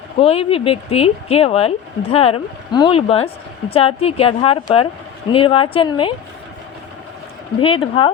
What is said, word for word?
कोई भी व्यक्ति केवल धर्म, मूल वंश, जाति के आधार पर निर्वाचन में भेदभाव